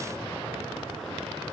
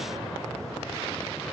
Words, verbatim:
(no speech)